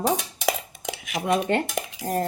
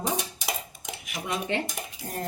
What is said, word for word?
হ'ব আপোনালোকে